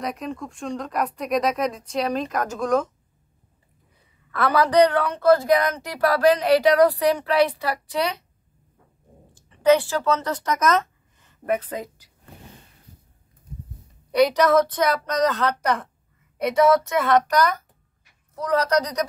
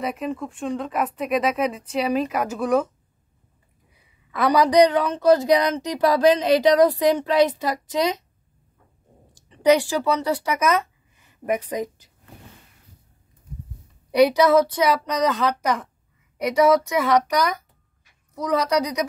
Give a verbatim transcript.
দেখেন খুব সুন্দর কাছ থেকে দেখা দিচ্ছি আমি কাজগুলো। আমাদের রংকশ গ্যারান্টি পাবেন, এটারও সেম প্রাইস থাকছে তেইশশো পঞ্চাশ টাকা। ব্যাক সাইড এইটা হচ্ছে আপনাদের হাতা, এটা হচ্ছে হাতা, ফুল হাতা দিতে